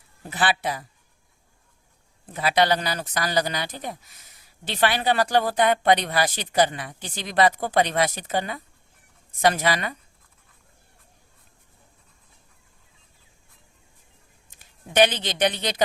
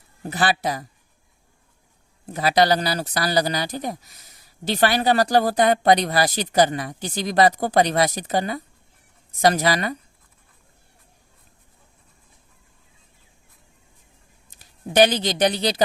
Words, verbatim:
घाटा, घाटा लगना, नुकसान लगना, ठीक है। डिफाइन का मतलब होता है परिभाषित करना, किसी भी बात को परिभाषित करना, समझाना। Delegate, delegate